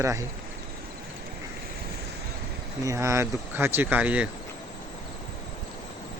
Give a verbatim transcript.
आहे आणि हा दुःखाचे कार्य